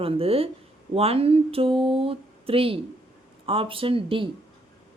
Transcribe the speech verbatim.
வந்து one two three option D.